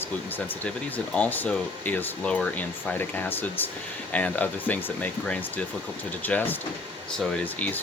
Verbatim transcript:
gluten sensitivities. It also is lower in phytic acids and other things that make grains difficult to digest, so it is easier